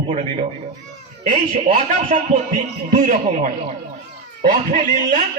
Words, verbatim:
করে দিল। এই ওয়াকফ সম্পত্তি দুই রকম হয়, ওয়াকফে লিল্লাহ